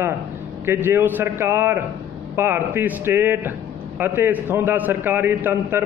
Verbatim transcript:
कि जो सरकार भारती स्टेट ਅਤੇ इत्थों ਦਾ सरकारी तंत्र